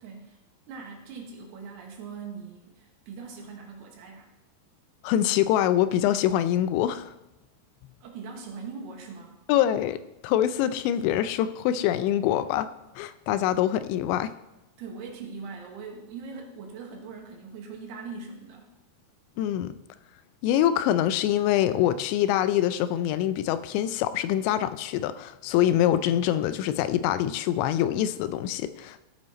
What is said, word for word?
对，那这几个国家来说，你比较喜欢哪个国家呀？很奇怪，我比较喜欢英国。呃，比较喜欢英国是吗？对，头一次听别人说会选英国吧，大家都很意外。对，我也挺意外的，我也因为我觉得很多人肯定会说意大利什么的。嗯，也有可能是因为我去意大利的时候年龄比较偏小，是跟家长去的，所以没有真正的就是在意大利去玩有意思的东西。